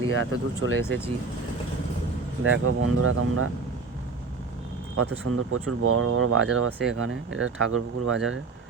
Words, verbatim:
এত দূর চলে এসেছি, দেখো বন্ধুরা তোমরা কত সুন্দর, প্রচুর বড় বড় বাজার বসে এখানে। এটা ঠাকুরপুকুর বাজারে।